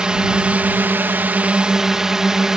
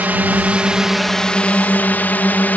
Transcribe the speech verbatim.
(no speech)